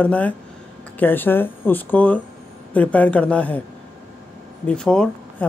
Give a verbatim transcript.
करना है, कैसे उसको प्रिपेयर करना है बिफोर